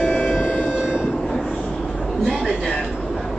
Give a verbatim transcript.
Lavender.